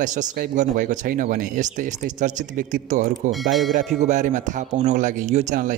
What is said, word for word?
subscribe गर्नुभएको छैन भने यस्तै यस्तै चर्चित व्यक्तित्वहरूको बायोग्राफीको बारेमा थाहा पाउनको लागि यो च्यानललाई